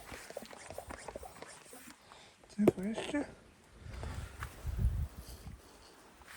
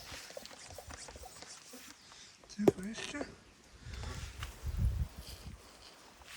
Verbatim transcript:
Це вище.